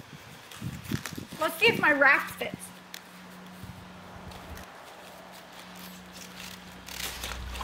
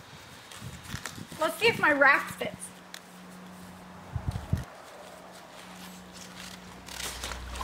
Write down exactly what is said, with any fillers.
Let's see if my raft fits.